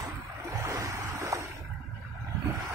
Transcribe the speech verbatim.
(no speech)